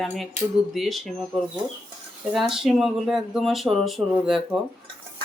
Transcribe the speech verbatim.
আমি একটু দুধ দিয়ে সিমা করব। এখানে সিমাগুলো একদম সরু সরু দেখো,